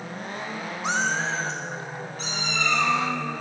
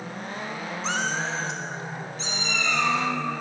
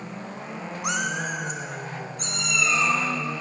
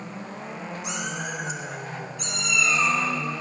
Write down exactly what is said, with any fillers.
(no speech)